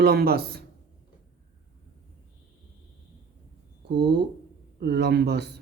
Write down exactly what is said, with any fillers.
Columbus Columbus